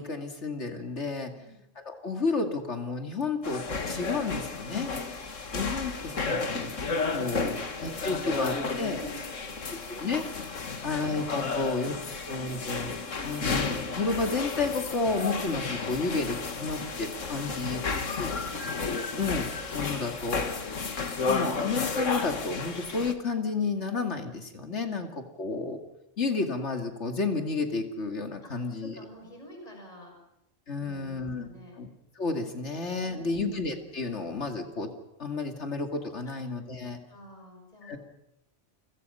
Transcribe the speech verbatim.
カに住んでるんで、あの、お風呂とかも日本と違うんですよね。日本ってほら、こう、熱湯があって、ね、洗い場と浴槽と、うん、風呂場全体がこう、もくもくこう湯気で固まってる感じのものだと、でもアメリカのだと本当そういう感じにならないんですよね。なんかこう、湯気がまずこう全部逃げていくような感じ。うーん、そうですね。で、湯船っていうのをまずこう、あんまり溜めることがないので、